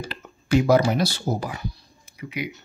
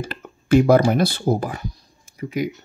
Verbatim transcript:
P बार minus O बार, क्योंकि